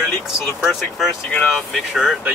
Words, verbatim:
So the first thing first, you're gonna make sure that